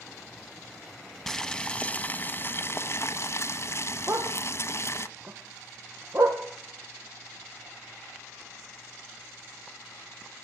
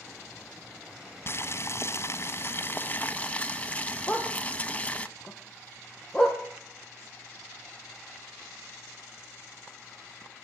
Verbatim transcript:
(no speech)